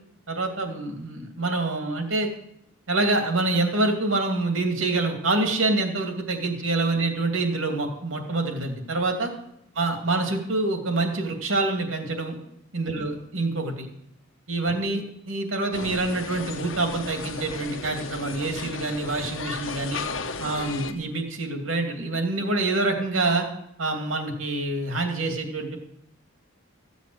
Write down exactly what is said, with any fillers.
తర్వాత హ్మ్, మనం అంటే ఎలాగా మనం ఎంతవరకు మనం దీన్ని చేయగలం, కాలుష్యాన్ని ఎంతవరకు తగ్గించగలం అనేటువంటిది ఇందులో మొ మొట్టమొదటిదండి. తర్వాత మ మన చుట్టూ ఒక మంచి వృక్షాలని పెంచడం ఇందులో ఇంకొకటి. ఇవన్నీ ఈ తర్వాత మీరన్నటువంటి భూతాపం తగ్గించేటువంటి కార్యక్రమాలు ఏసీలు గానీ, వాషింగ్ మిషన్ గానీ, ఆహ్, హ్మ్, ఈ మిక్సీలు, గ్రైండర్లు ఇవన్నీ కూడా ఏదో రకంగా ఆహ్, మనకి హాని చేసేటువంటి